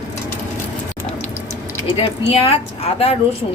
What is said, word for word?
এটা পেঁয়াজ, আদা, রসুন